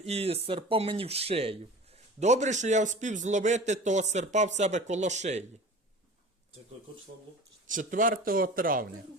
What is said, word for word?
і серпом мені в шию. Добре, що я встиг зловити того серпа в себе коло шиї. четвертого травня.